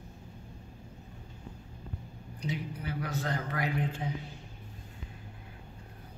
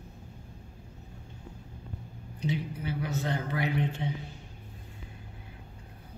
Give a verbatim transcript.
Negócio da Brailleita.